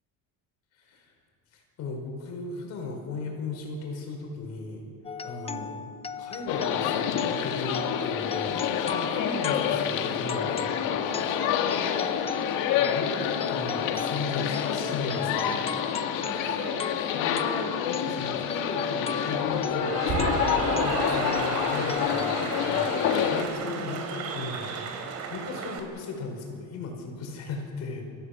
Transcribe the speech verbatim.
あの、僕、普段翻訳の仕事をするときに、あの、海外から仕事を受けてるっていうので、そのフリーランスとしてやってるので、あの、潜在し、しないんですね。で、えっと、その海外に行けるのかっていうと、えっと、えっと、僕はそれに、昔は属してたんですけど、今属してなくて、